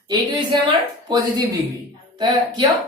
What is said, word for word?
এইটো হৈছে আমাৰ পজিটিভ ডিগ্ৰী তা কিয়